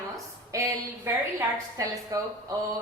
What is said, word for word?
El Very Large Telescope o